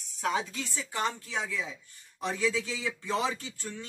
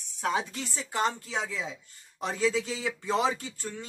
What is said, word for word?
सादगी से काम किया गया है। और ये देखिए, ये प्योर की चुन्नी